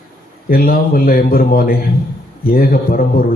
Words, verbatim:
எல்லாம் வல்ல எம்பெருமானே, ஏக பரம்பொருள்